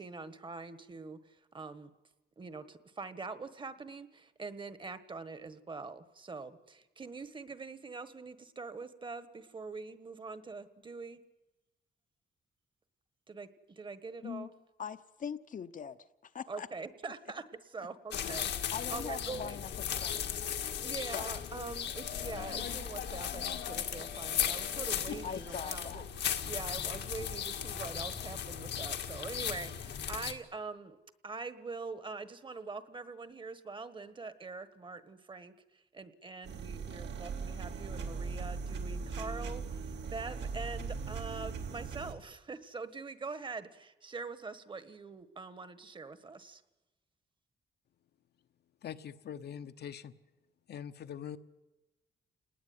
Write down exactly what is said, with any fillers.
on trying to, um, you know, to find out what's happening and then act on it as well. So can you think of anything else we need to start with, Bev, before we move on to Dewey? Did I, did I get it all? I think you did. Okay. So, okay. I don't have the line up as well. Yeah, um, it's, yeah, everything worked out, but I'm sure they'll find it. I was sort of waiting I around. That. Yeah, I was waiting to see what else happened with that. So anyway, I, um, I will, uh, I just want to welcome everyone here as well. Linda, Eric, Martin, Frank, and Ann, we, we're welcome to have you, and Maria, Dewey, Carl, Bev, and uh, myself. So Dewey, go ahead, share with us what you um, wanted to share with us. Thank you for the invitation and for the room.